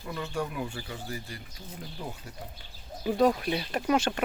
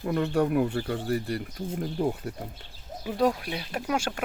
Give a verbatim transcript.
Воно ж давно вже кожен день, то вони вдохли там. Вдохли? Так може